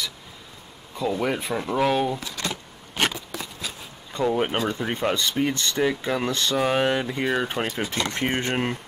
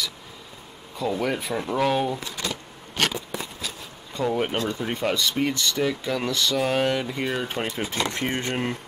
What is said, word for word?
Colt Whitt front roll. Colt Whitt number thirty-five speed stick on the side here, twenty fifteen Fusion.